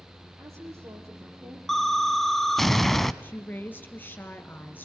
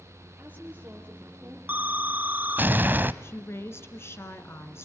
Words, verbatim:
As a result of the cold, she raised her shy eyes